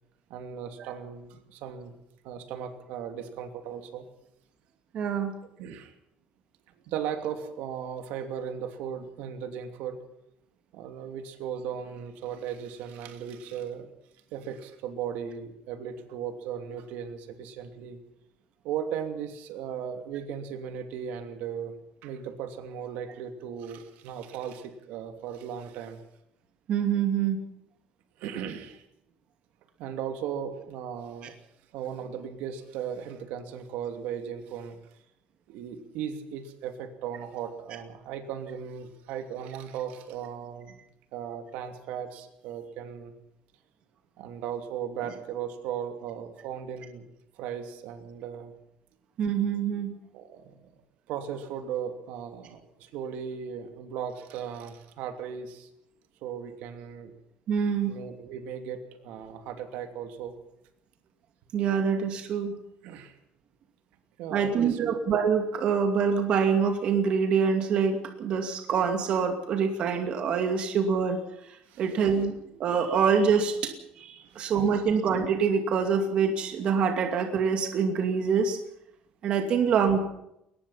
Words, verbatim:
and uh, stom- some uh, stomach uh, discomfort also. Yeah. The lack of uh, fiber in the food, in the junk food, uh, which slows down our digestion and which uh, affects the body ability to absorb nutrients efficiently. Over time, this uh, weakens immunity and uh, make the person more likely to now fall sick uh, for a long time. Mm-hmm. And also uh, uh, one of the biggest uh, health concern caused by junk food i- is its effect on heart. Uh, high consume high amount of uh, uh, trans fats uh, can and also bad cholesterol uh, found in fries and uh, Mm-hmm. processed food uh, slowly blocks the arteries, so we can may, Mm. we may get uh, heart attack also. Yeah, that is true. I Uh, think this the bulk uh, bulk buying of ingredients like this corn syrup, refined oil, sugar, it has uh, all just so much in quantity because of which the heart attack risk increases. And I think long